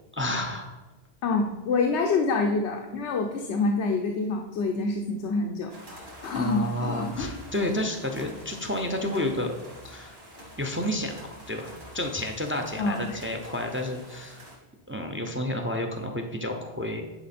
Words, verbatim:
嗯，我应该是比较 E 的，因为我不喜欢在一个地方做一件事情做很久。啊，对，但是感觉就创业它就会有个有风险嘛，对吧？挣钱挣大钱来的嗯，钱也快，但是嗯有风险的话有可能会比较亏。